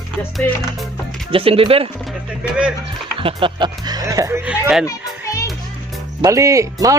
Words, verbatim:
Justin. Justin Bieber? Justin Bieber. Yan. Bali, mao